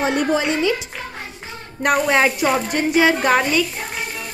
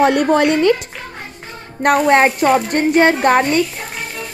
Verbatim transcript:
olive oil in it. Now add chopped ginger, garlic,